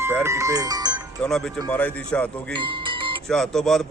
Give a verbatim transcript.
ਸੈਰ ਕੀਤੇ ਤੇ ਉਹਨਾਂ ਵਿੱਚ ਮਹਾਰਾਜ ਦੀ ਸ਼ਹਾਦਤ ਹੋ ਗਈ। ਸ਼ਹਾਦਤ ਤੋਂ ਬਾਅਦ